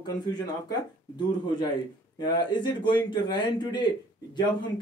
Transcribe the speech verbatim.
Confusion आपका दूर हो जाए। Is it going to rain today, जब हम